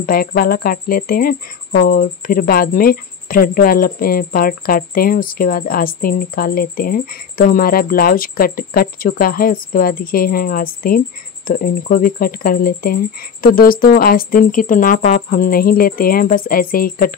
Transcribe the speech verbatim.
Back वाला काट लेते हैं और फिर बाद में फ्रंट वाला पार्ट काटते हैं। उसके बाद आस्तीन निकाल लेते हैं। तो हमारा ब्लाउज कट कट चुका है। उसके बाद ये हैं आस्तीन, तो इनको भी कट कर लेते हैं। तो दोस्तों आस्तीन की तो नाप आप हम नहीं लेते हैं, बस ऐसे ही कट